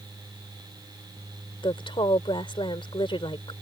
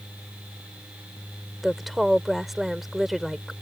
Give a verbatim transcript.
The tall brass lamps glittered like